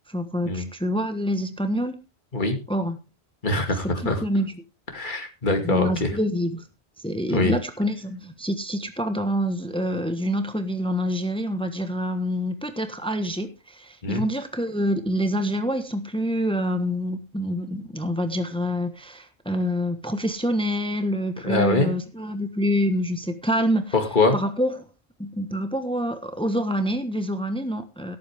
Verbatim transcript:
Genre, euh, tu, Hmm. tu vois, les Espagnols, Oui. or, c'est presque la même chose. D'accord, La joie ok. de vivre. C'est, là, Oui. tu connais ça. Si, si tu pars dans euh, une autre ville en Algérie, on va dire euh, peut-être Alger, ils vont Hmm. dire que les Algérois, ils sont plus, euh, on va dire, euh, euh, professionnels, Ah plus euh, oui? stables, plus, je sais, calmes par Pourquoi? rapport, par rapport aux, aux Oranais. Les Oranais, non.